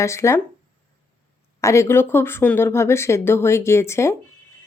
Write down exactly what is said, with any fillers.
আসলাম আর এগুলো খুব সুন্দরভাবে সেদ্ধ হয়ে গিয়েছে।